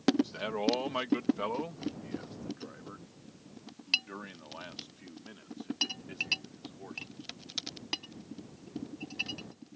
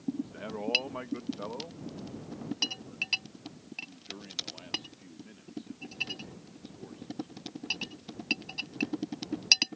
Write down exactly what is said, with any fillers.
Is that all, my good fellow? We have no driver. During the last few minutes, his horses.